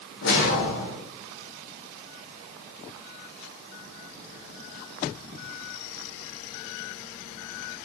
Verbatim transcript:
(no speech)